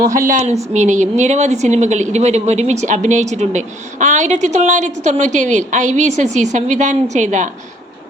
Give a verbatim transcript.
മോഹൻലാലും മീനയും നിരവധി സിനിമകളിൽ ഇരുവരും ഒരുമിച്ച് അഭിനയിച്ചിട്ടുണ്ട്. ആയിരത്തി തൊള്ളായിരത്തി തൊണ്ണൂറ്റി ഏഴിൽ ഐ വി ശശി സംവിധാനം ചെയ്ത